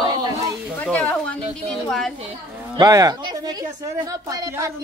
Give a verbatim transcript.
Porque bajo un individual. Vaya. No puede